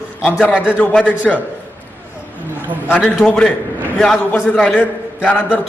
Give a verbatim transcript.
आमच्या राज्याचे उपाध्यक्ष अनिल ठोंबरे हे आज उपस्थित राहिलेत. त्यानंतर